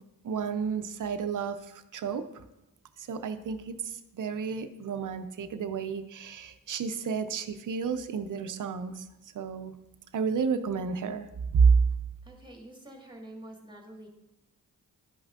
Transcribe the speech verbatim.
one-sided love trope. So I think it's very romantic the way she said she feels in their songs. So I really recommend her. Okay, you said her name was Natalie